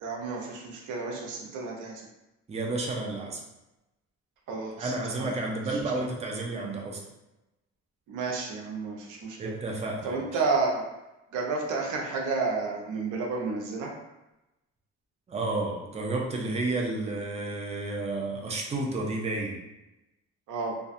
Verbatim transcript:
يا عم مفيش مشكلة يا باشا، بس انت اللي هتعزم. يا باشا انا اللي عازم. انا خلاص عازمك اتفقنا عند بلبع مفيش. وانت تعزمني عند حسن. ماشي يا عم مفيش مشكلة. اتفقنا طب يا انت باشا. جربت آخر حاجة من بلبن منزلها؟ اه جربت اللي هي القشطوطه دي باين. اه